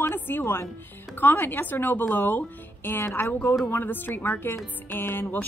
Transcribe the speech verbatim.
want to see one? Comment yes or no below, and I will go to one of the street markets and we'll